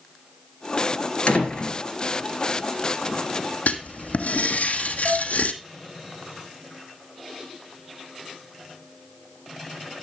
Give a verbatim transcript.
(no speech)